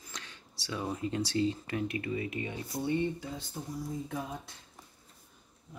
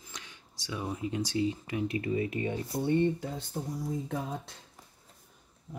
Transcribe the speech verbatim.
So you can see twenty-two eighty, I believe that's the one we got.